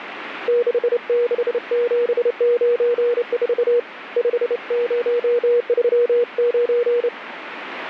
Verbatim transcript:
(no speech)